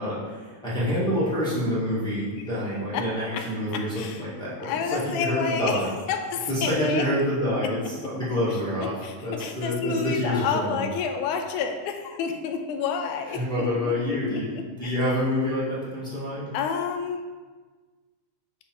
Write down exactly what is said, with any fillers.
uh, I can handle a person in a movie dying, like in an action movie or something like that. But the I'm the second you same heard the way. dog, I'm the the same second you way. heard the dog, it's the gloves are off. That's the, This that's the movie's cheese awful. I problem. can't watch it. Why? Well, what about you? Do you, do you have a movie like that that comes to mind? Um,